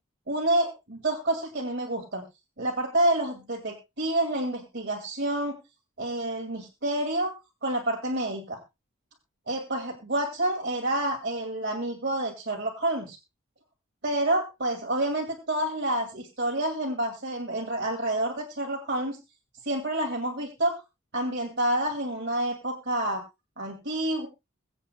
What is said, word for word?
une dos cosas que a mí me gustan. La parte de los detectives, la investigación, el misterio, con la parte médica. Eh, pues Watson era el amigo de Sherlock Holmes. Pero, pues, obviamente todas las historias en base, en- en re- alrededor de Sherlock Holmes siempre las hemos visto ambientadas en una época antigua,